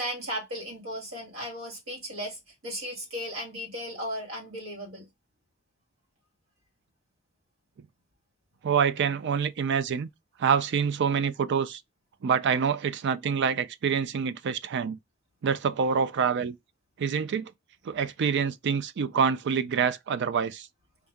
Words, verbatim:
Sistine Chapel in person, I was speechless. The sheer scale and detail are unbelievable. Oh, I can only imagine. I have seen so many photos, but I know it's nothing like experiencing it firsthand. That's the power of travel, isn't it? To experience things you can't fully grasp otherwise.